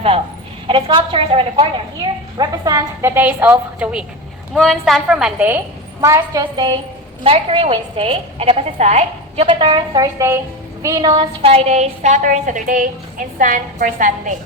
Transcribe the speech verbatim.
And the sculptures around the corner here represent the days of the week. Moon stands for Monday, Mars Tuesday, Mercury Wednesday, and the opposite side, Jupiter Thursday, Venus Friday, Saturn Saturday, and Sun for Sunday.